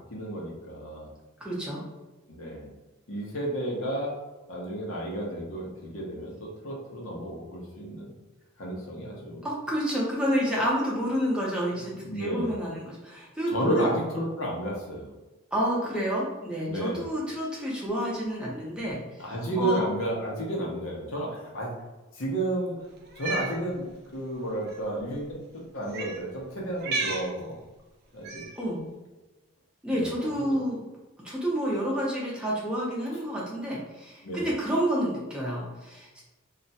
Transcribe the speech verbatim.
바뀌는 거니까. 그렇죠. 네. 이 세대가 나중에 나이가 들고 들게 되면 또 트로트로 넘어올 수 있는 가능성이 아주 어 그렇죠. 그거는 이제 아무도 모르는 거죠. 이제 대 네. 대보면 아는 거죠. 그리고 저는 저는 아직 트로트를 안 갔어요. 아 그래요? 네. 네. 저도 트로트를 좋아하지는 않는데 아직은 어 안 가 아직은 안 가요. 저는 아 지금 저는 아직은 그 뭐랄까 유행의 뜻도 아닌 것 같아요. 좀 캐대하는 거 좋아하고 아직. 어. 네. 네. 그래서 저도 저도 뭐 여러 가지를 다 좋아하긴 하는 것 같은데 근데 네. 그런 거는 느껴요.